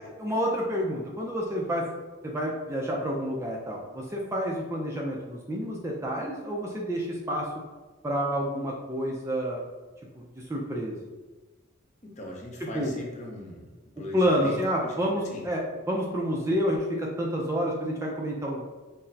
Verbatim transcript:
Uma outra pergunta, quando você vai, você vai viajar para algum lugar e tal, você faz o planejamento nos mínimos detalhes ou você deixa espaço para alguma coisa, tipo, de surpresa? Então, a gente faz Tipo, sempre um o plano, assim, planejamento, ah, vamos, sim. é, vamos para o museu, a gente fica tantas horas, depois a gente vai comentar